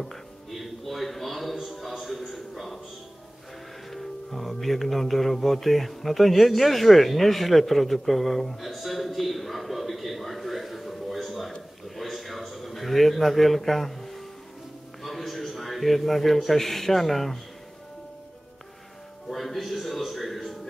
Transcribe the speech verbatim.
O, biegną do roboty. No to nie, nieźle, nieźle produkował. Jedna wielka, jedna wielka ściana.